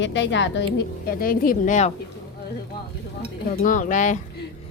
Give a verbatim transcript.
เฮ็ดได้จ้ะตัวเองตัวเองทิ่มแล้วถั่วงอกได้